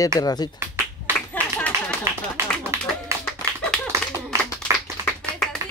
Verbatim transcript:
Terracita.